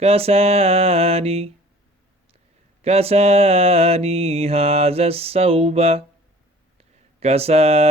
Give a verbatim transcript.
كساني كساني هذا الثوب كساني